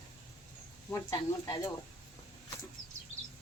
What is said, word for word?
મોટા મોટા જો